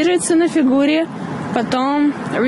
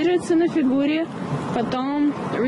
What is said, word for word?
На фигуре, потом